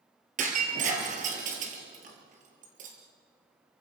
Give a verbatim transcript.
(no speech)